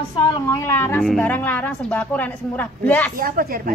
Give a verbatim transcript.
Sol ngoy larang hmm. sembarang larang sembako renek semurah blas. Ya apa jar Pak?